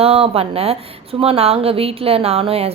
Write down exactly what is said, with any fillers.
தான் பண்ணேன். சும்மா நாங்கள் வீட்டில் நானும் என்